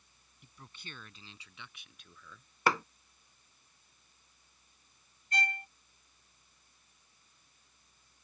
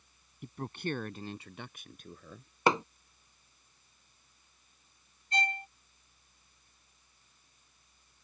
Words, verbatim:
he procured an introduction to her.